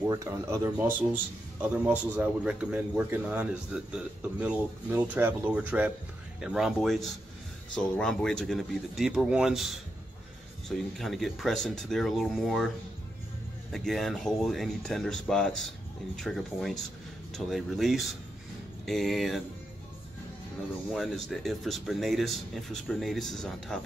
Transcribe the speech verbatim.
work on other muscles. Other muscles I would recommend working on is the, the, the middle, middle trap, lower trap, and rhomboids. So the rhomboids are gonna be the deeper ones. So you can kind of get press into there a little more. Again, hold any tender spots, any trigger points until they release. And another one is the infraspinatus. Infraspinatus is on top